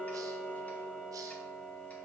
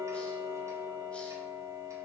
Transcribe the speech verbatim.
(no speech)